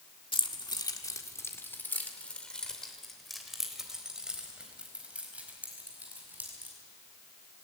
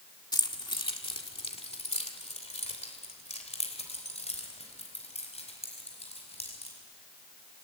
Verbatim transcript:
(no speech)